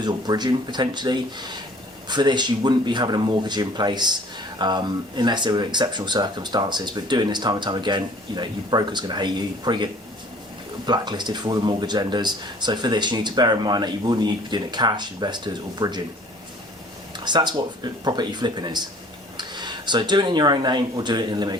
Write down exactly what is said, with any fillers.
or bridging potentially. For this, you wouldn't be having a mortgage in place um, unless there were exceptional circumstances, but doing this time and time again, you know, your broker's going to hate you, you probably get blacklisted for all the mortgage lenders. So for this, you need to bear in mind that you will need to be doing it cash, investors or bridging. So that's what property flipping is. So do it in your own name or do it in a limited